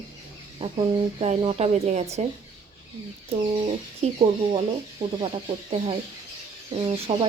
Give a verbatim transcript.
এখন প্রায় নটা বেজে গেছে। তো কি করব বলো, হুটোপাটা করতে হয়। সবাই